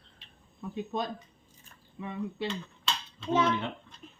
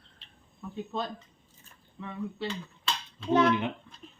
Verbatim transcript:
มาพริกป่นมาพริกเป็นบูนี่ครับ